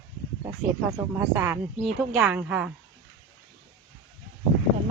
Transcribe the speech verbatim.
เกษตรผสมผสานมีทุกอย่างค่ะ